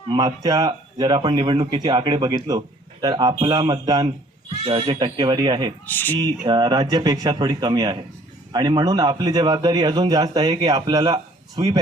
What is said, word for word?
मागच्या जर आपण निवडणुकीचे आकडे बघितलो तर आपला मतदान जे टक्केवारी आहे ती राज्यापेक्षा थोडी कमी आहे आणि म्हणून आपली जबाबदारी अजून जास्त आहे की आपल्याला स्वीप